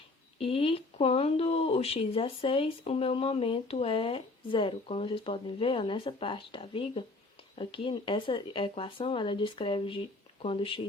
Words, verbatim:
E quando o x é seis, o meu momento é zero. Como vocês podem ver, ó, nessa parte da viga, aqui, essa equação, ela descreve de quando o x